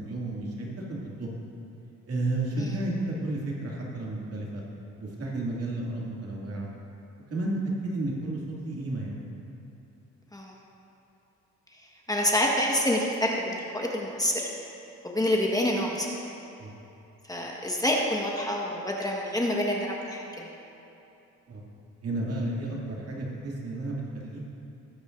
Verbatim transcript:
يومهم الشركات بتطلبها. آآ إمم. شجّعي كده كل فكرة حتى لو مختلفة، وافتحي المجال لآراء متنوعة، وكمان اتأكدي إن كل صوت ليه قيمة يعني. آه. أنا ساعات باحس إن في فرق بين القائد المؤثر وبين اللي بيبان إن هو بيسمع، إمم. فإزاي أكون واضحة ومبادرة من غير ما أبان إن أنا متحكمة؟ آه. هنا بقى إيه أكتر حاجة بتحسي إنها بتخلّيكِ